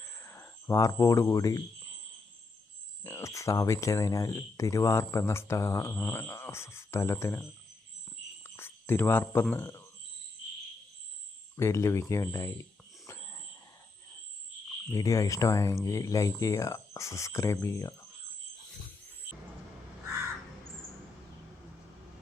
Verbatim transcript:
വാർപ്പോടുകൂടി സ്ഥാപിച്ചതിനാൽ തിരുവാർപ്പ് എന്ന സ്ഥലത്തിന് തിരുവാർപ്പെന്ന് പേര് ലഭിക്കുകയുണ്ടായി. വീഡിയോ ഇഷ്ടമായെങ്കിൽ ലൈക്ക് ചെയ്യുക, സബ്സ്ക്രൈബ് ചെയ്യുക.